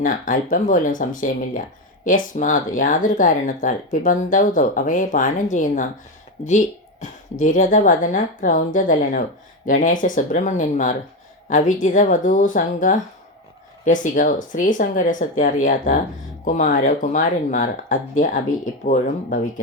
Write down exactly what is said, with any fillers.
ന അല്പം പോലും സംശയമില്ല. യസ്മാത് യാതൊരു കാരണത്താൽ പിബന്ധൗതൗ അവയെ പാനം ചെയ്യുന്ന ജി ധിരതവദന ക്രൗഞ്ചദലനൗ ഗണേശ സുബ്രഹ്മണ്യന്മാർ അവിജിത വധൂസംഘ രസികൗ സ്ത്രീസംഘരസത്തെ അറിയാത്ത കുമാരോ കുമാരന്മാർ അദ്യ അഭി ഇപ്പോഴും ഭവിക്കുന്നു.